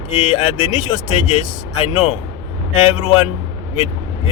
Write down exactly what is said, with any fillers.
uh, at the initial stages, I know everyone with uh,